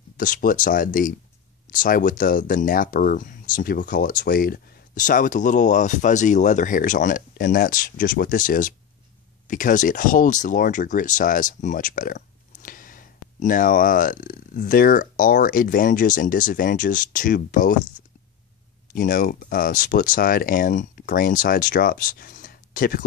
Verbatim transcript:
the split side, the side with the, the nap, or some people call it suede, the side with the little uh, fuzzy leather hairs on it, and that's just what this is, because it holds the larger grit size much better. Now, uh, there are advantages and disadvantages to both, you know, uh, split side and grain side strops. Typically,